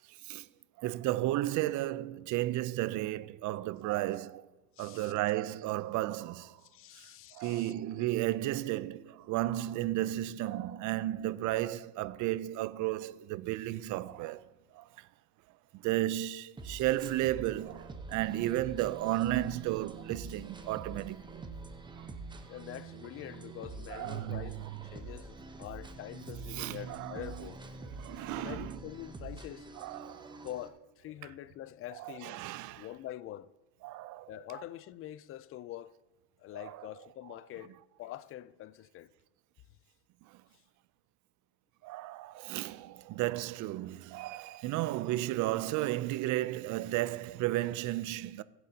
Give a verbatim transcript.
If the wholesaler changes the rate of the price of the rice or pulses, we, we adjust it once in the system and the price updates across the building software. The sh- shelf label and even the online store listing automatically. And that's brilliant because manual price changes are time consuming at higher cost. Imagine changing prices for three hundred plus S K Us one by one. The automation makes the store work like a supermarket, fast and consistent. That's true. You know, we should also integrate a theft prevention sh-